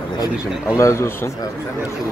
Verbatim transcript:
Kardeşim Allah razı olsun.